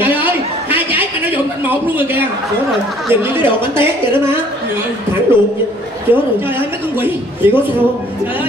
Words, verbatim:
Trời ơi, hai trái mà nó dụng thành một luôn rồi kìa. Chết rồi, nhìn những cái đồ bánh tét vậy đó má. Thẳng luộc vậy. Chết rồi. Trời ơi mấy con quỷ. Chị có sao không? Trời ơi,